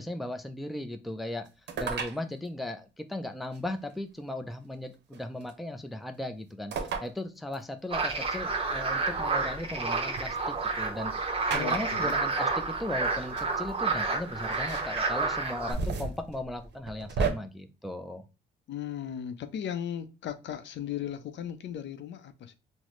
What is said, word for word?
biasanya bawa sendiri gitu kayak dari rumah, jadi nggak kita nggak nambah tapi cuma udah menye, udah memakai yang sudah ada gitu kan. Nah itu salah satu langkah kecil eh, untuk mengurangi penggunaan plastik gitu. Dan sebenarnya penggunaan plastik itu walaupun kecil itu dampaknya besar banget Kak, kalau semua orang tuh kompak mau melakukan hal yang sama gitu. Hmm, tapi yang kakak sendiri lakukan mungkin dari rumah apa sih?